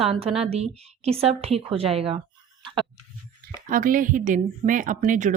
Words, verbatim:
सांत्वना दी कि सब ठीक हो जाएगा। अगले ही दिन मैं अपने जुड़